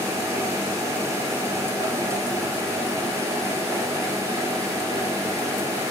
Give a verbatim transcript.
(no speech)